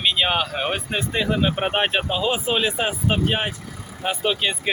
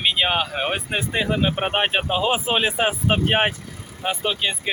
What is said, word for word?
міняги. Ось не встигли ми продати одного Соліса сто п'ять на сто кінських